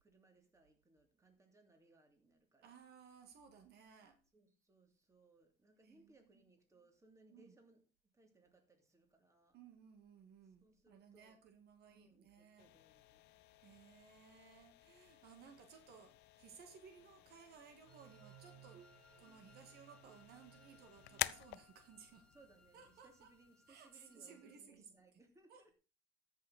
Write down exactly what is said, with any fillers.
車でさ行くの簡単じゃん、ナビ代わりになるから。ああ、そうだね。そうそうそう、なんか偏僻な国に行くとそんなに電車も大してなかったりするから、うんうんうんうん、そうするとあれね、車がいいよね。へえ。あ、なんかちょっと久しぶりの海外旅行にはちょっとこの東ヨーロッパを何度にとか食べそうな感じが。そうだね、久しぶりに久しぶりに久しぶりすぎて